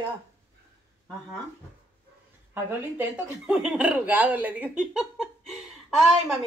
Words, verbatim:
Ya. Ajá. Hago el intento que no me han arrugado, le digo yo. Ay, mami.